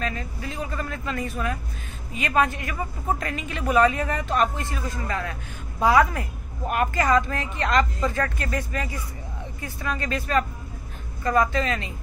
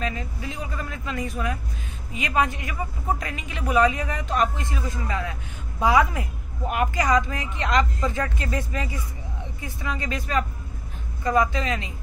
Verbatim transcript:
मैंने दिल्ली कोलकाता मैंने इतना नहीं सुना है। ये पांच जब आपको ट्रेनिंग के लिए बुला लिया गया तो आपको इसी लोकेशन पे आना है। बाद में वो आपके हाथ में है कि आप प्रोजेक्ट के बेस पे किस किस तरह के बेस पे आप करवाते हो या नहीं।